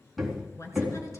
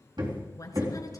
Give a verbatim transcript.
Once upon a time.